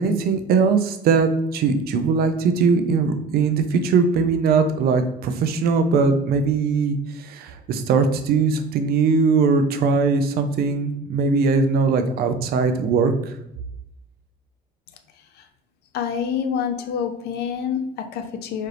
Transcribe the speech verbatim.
Anything else that you, you would like to do in in the future? Maybe not like professional, but maybe start to do something new or try something. Maybe I don't know, like outside work. I want to open a cafeteria